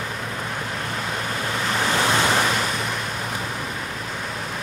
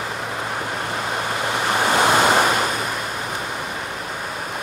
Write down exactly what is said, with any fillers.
(no speech)